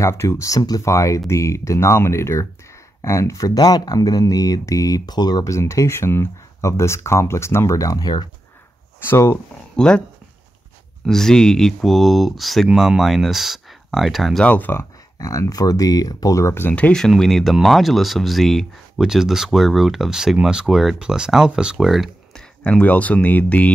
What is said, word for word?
have to simplify the denominator. And for that, I'm going to need the polar representation of this complex number down here. So let z equal sigma minus I times alpha. And for the polar representation, we need the modulus of z, which is the square root of sigma squared plus alpha squared. And we also need the